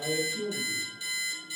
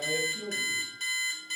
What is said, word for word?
I appeal to you.